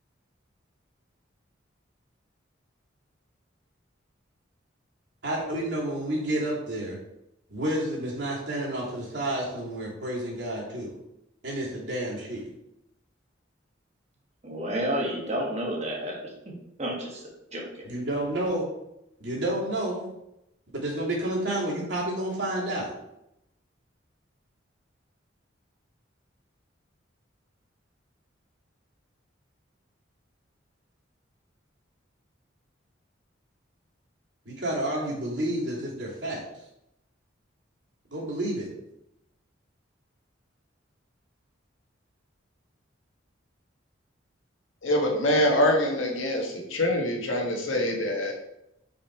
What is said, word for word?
I, we know when we get up there, wisdom is not standing off to the side somewhere praising God too. And it's a damn sheep. Well, you don't know that. I'm just joking. You don't know. You don't know. But there's going to become a time when you're probably going to find out. You try to argue believe as if they're facts. Go believe it. Yeah, but man arguing against the Trinity, trying to say that